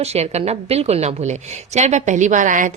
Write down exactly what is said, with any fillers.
Share करना बिल्कुल ना भूलें। चैनल पर पहली बार आए हैं